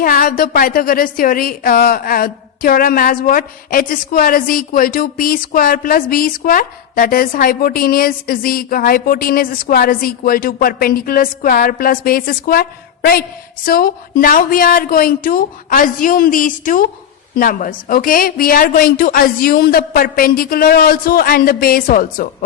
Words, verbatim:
We have the Pythagoras theory, uh, uh, theorem as what? H square is equal to P square plus B square. That is hypotenuse is equal, hypotenuse square is equal to perpendicular square plus base square. Right? So now we are going to assume these two numbers. Okay? We are going to assume the perpendicular also and the base also.